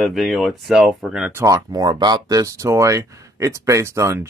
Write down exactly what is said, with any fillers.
The video itself, we're going to talk more about this toy. It's based on